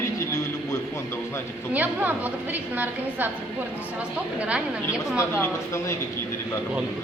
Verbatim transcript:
Или любой фонд, да, узнаете, кто... Ни одна благотворительная организация в городе Севастополе раненым не помогала. Или пацаны какие-то ребята.